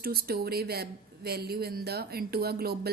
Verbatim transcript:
to store a web value in the into a global